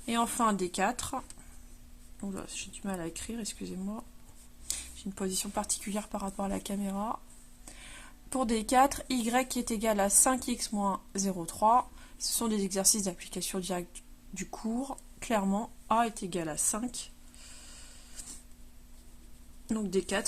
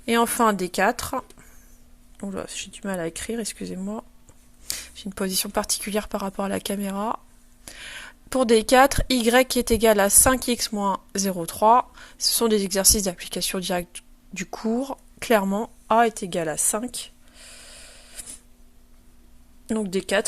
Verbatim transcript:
Et enfin D quatre. Oula, j'ai du mal à écrire, excusez-moi. J'ai une position particulière par rapport à la caméra. Pour D quatre, y qui est égal à cinq x moins zéro virgule trois. Ce sont des exercices d'application directe du cours. Clairement, a est égal à cinq. Donc D quatre.